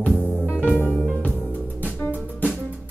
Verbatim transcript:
(no speech)